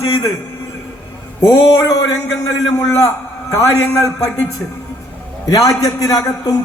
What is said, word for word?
ചെയ്ത് ഓരോ രംഗങ്ങളിലുമുള്ള കാര്യങ്ങൾ പഠിച്ച് രാജ്യത്തിനകത്തും